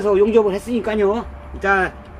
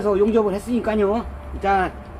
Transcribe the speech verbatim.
그래서 용접을 했으니까요. 자,